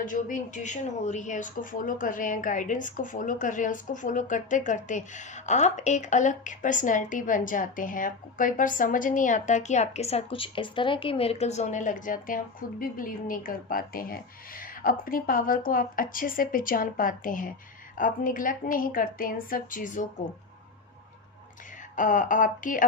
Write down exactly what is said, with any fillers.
जो भी इंट्यूशन हो रही है उसको फॉलो कर रहे हैं, गाइडेंस को फॉलो कर रहे हैं, उसको फॉलो करते करते आप एक अलग पर्सनैलिटी बन जाते हैं। आपको कई बार समझ नहीं आता कि आपके साथ कुछ इस तरह के मिरेकल्स होने लग जाते हैं, आप खुद भी बिलीव नहीं कर पाते हैं। अपनी पावर को आप अच्छे से पहचान पाते हैं, आप निगलेक्ट नहीं करते इन सब चीज़ों को। आ, आपकी